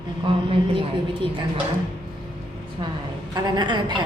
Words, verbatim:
แล้วก็ไม่เป็นไรนี่คือวิธีการวางใช่อะไรนะ iPad